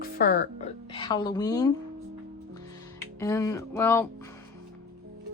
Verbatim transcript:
for Halloween. And well,